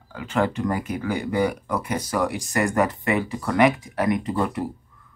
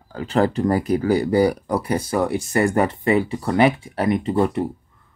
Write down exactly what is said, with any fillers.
I'll try to make it a little bit. Okay, so it says that failed to connect. I need to go to